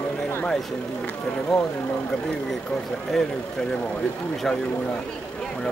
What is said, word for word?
Non ero mai sentito il terremoto, non capivo che cosa era il terremoto, eppure c'avevo una, una